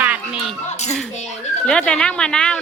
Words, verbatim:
บาทนี่เหลือแต่นั่งมะนาว